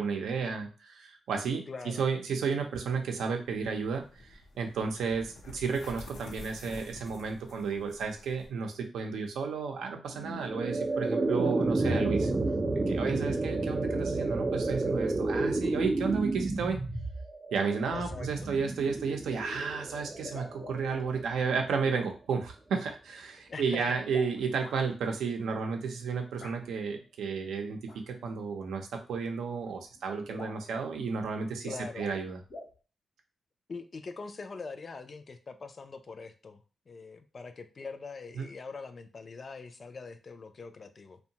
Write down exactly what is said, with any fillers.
una idea, o así. Sí Claro. soy sí soy una persona que sabe pedir ayuda, entonces, sí reconozco también ese ese momento cuando digo: "¿Sabes qué? No estoy pudiendo yo solo, ah, no pasa nada", le voy a decir, por ejemplo, no sé, a Luis, de que: "Oye, ¿sabes qué? ¿Qué onda? ¿Qué andas haciendo?". "No, pues estoy haciendo esto". "Ah, sí, oye, ¿qué onda, güey? ¿Qué hiciste hoy?". Y ya me dice: "No, pues esto, y Exacto. esto, y esto, y esto". Y, ah, ¿sabes qué? Se me acaba de ocurrir algo ahorita. Ay, ah, espérame, ahí vengo, pum. Y ya, y y tal cual, pero sí, normalmente sí soy una persona que que identifica cuando no está pudiendo o se está bloqueando demasiado, y normalmente sí sé pedir Claro. ayuda. ¿Y y qué consejo le darías a alguien que está pasando por esto, eh, para que pierda y Ujú. abra la mentalidad y salga de este bloqueo creativo?